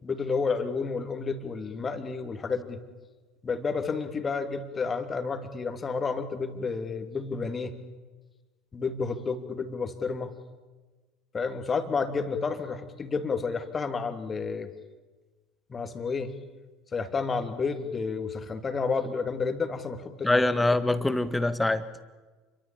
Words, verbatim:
البيض اللي هو العيون والاومليت والمقلي والحاجات دي. بقيت بقى بفنن فيه بقى، جبت عملت انواع كتيره. مثلا مره عملت بيض ب- بيض ببانيه، بيض بهوت دوج، بيض ببسطرمه، فاهم. وساعات مع الجبنه، تعرف انك لو حطيت الجبنه وسيحتها مع ال مع اسمه ايه، سيحتها مع البيض وسخنتها كده مع بعض، بيبقى جامده جدا، احسن ما تحط ال... ايوه انا باكله كده ساعات.